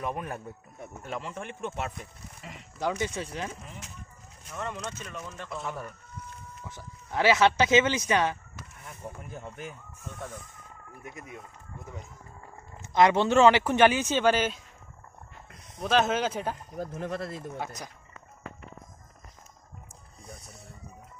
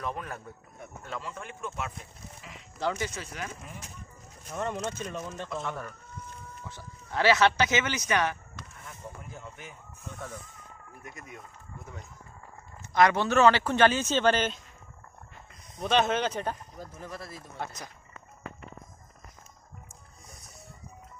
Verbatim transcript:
লবণ লাগবে একটু, লবণটা হলে পুরো পারফেক্ট। দারুণ টেস্ট হয়েছে না? আমার মনে হচ্ছিল লবণটা অসাধারণ। আরে হাতটা খেয়ে ফেলিস না, কখন যে হবে। হালকা দাও, দেখে দিও। আর বন্ধুরা অনেকক্ষণ জ্বালিয়েছি, এবারে বোধহয় হয়ে গেছে এটা। এবার ধনেপাতা দিয়ে দেবো। আচ্ছা